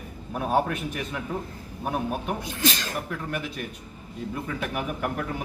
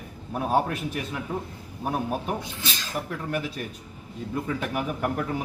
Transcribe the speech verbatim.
మనం ఆపరేషన్ చేసినట్టు మనం మొత్తం కంప్యూటర్ మీద చేయొచ్చు. ఈ బ్లూ ప్రింట్ టెక్నాలజీ కంప్యూటర్